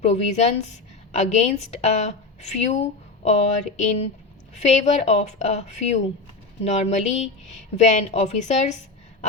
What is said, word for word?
provisions against a few or in favor of a few. Normally, when officers